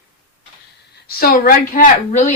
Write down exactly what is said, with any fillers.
So Red Cat really